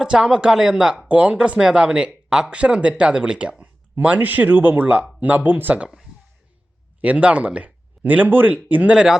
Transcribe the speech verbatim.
ചാമക്കാല എന്ന കോൺഗ്രസ് നേതാവിനെ അക്ഷരം തെറ്റാതെ വിളിക്കാം. മനുഷ്യരൂപമുള്ള നപുംസകം എന്താണെന്നല്ലേ? നിലമ്പൂരിൽ ഇന്നലെ രാത്രി